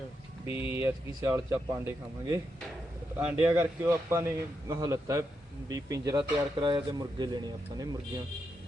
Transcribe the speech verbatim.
ਵੀ ਐਤਕੀ ਸਿਆਲ 'ਚ ਆਪਾਂ ਆਂਡੇ ਖਾਵਾਂਗੇ। ਆਂਡਿਆਂ ਕਰਕੇ ਉਹ ਆਪਾਂ ਨੇ ਆਹ ਲੱਤਾ ਵੀ ਪਿੰਜਰਾ ਤਿਆਰ ਕਰਾਇਆ ਤੇ ਮੁਰਗੇ ਲੈਣੇ ਆਪਾਂ ਨੇ। ਮੁਰਗੀਆਂ